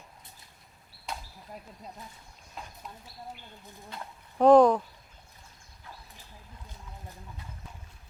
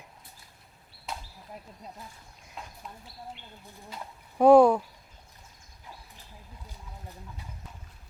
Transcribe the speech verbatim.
हो